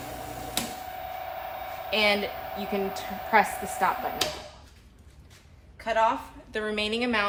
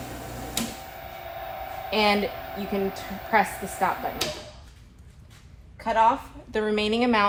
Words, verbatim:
and you can press the stop button. Cut off the remaining amount